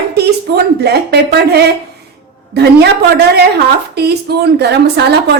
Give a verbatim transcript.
tea spoon black pepper है, धनिया powder है हाफ टी स्पून, गरम मसाला पाउडर